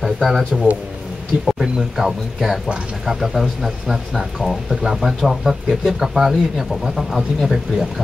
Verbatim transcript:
ภายใต้ราชวงศ์ที่เป็นเมืองเก่าเมืองแก่กว่านะครับแล้วก็ลักษณะลักษณะของตึกรามบ้านช่องถ้าเปรียบเทียบกับปารีสเนี่ยผมว่าต้องเอาที่นี่ไปเปรียบครับ